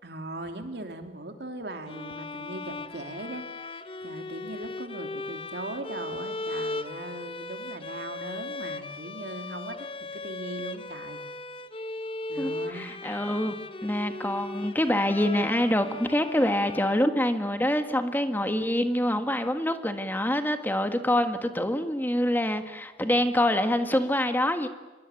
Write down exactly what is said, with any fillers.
Ờ, giống như là hôm bữa có cái bài gì mà "Tình yêu chậm trễ" đó, trời, kiểu như, lúc có người bị từ chối đồ á, trời ơi, đúng là đau đớn mà, kiểu như, hông có tắt được cái ti vi luôn á trời. Đó. Ừ, mà còn cái bà gì nè, idol cũng khác cái bà, trời, lúc hai người đó xong cái ngồi im như hổng có ai bấm nút rồi này nọ hết á. Trời ơi, tui coi mà tui tưởng như là tui đang coi lại thanh xuân của ai đó vậy.